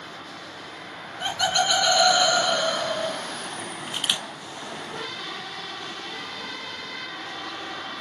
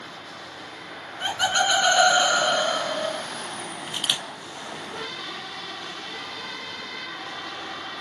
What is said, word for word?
(no speech)